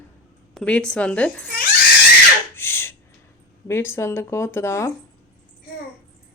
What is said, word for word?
Beads வந்து beads வந்து கோத்து தான்.